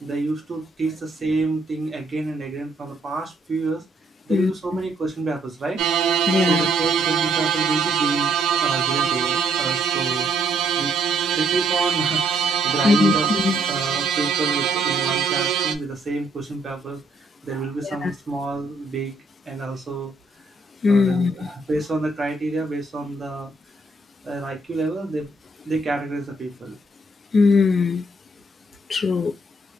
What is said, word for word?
They used to teach the same thing again and again from the past few years. They Mm. use so many question papers, right? So the Yeah. same question paper will be being uh, given to you. Uh, so we, they keep on grinding the Mhm. uh, people with, in one classroom with the same question papers. There will be some Yeah. small, big, and also uh, then Mm. based on the criteria, based on the uh, I Q level, they they categorize the people. Mm. True.